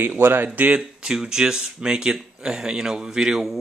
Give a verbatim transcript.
What I did to just make it, uh, you know, video